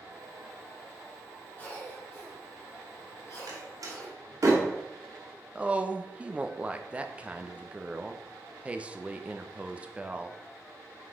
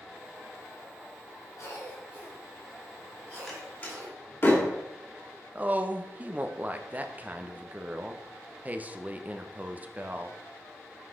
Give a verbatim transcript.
Oh, he won't like that kind of a girl, hastily interposed Belle.